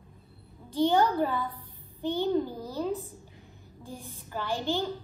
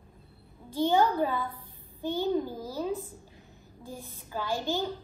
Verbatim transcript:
Geography means describing